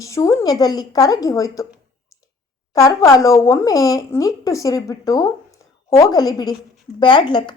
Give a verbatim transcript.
ಶೂನ್ಯದಲ್ಲಿ ಕರಗಿ ಹೋಯಿತು. ಕರ್ವಾಲೋ ಒಮ್ಮೆ ನಿಟ್ಟುಸಿರು ಬಿಟ್ಟು, ಹೋಗಲಿ ಬಿಡಿ, ಬ್ಯಾಡ್ ಲಕ್,